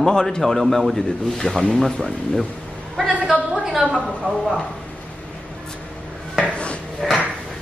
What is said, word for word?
买好的调料嘛，我觉得都是好弄了算的。关键是搞多点了，怕不好啊。